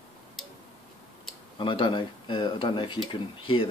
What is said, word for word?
and I don't know. Uh, I don't know if you can hear